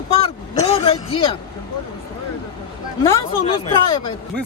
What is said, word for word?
Парк в городе. Нас он устраивает.